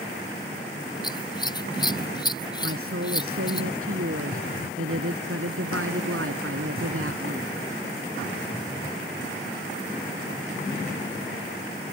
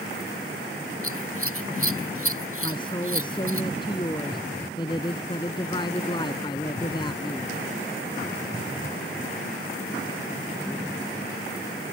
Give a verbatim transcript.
My soul is so near to yours that it is but a divided life I live without you.